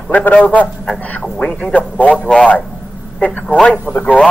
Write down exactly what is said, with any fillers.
Flip it over and squeegee the floor dry. It's great for the garage.